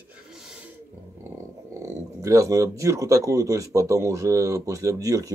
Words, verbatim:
грязную обдирку такую, то есть потом уже после обдирки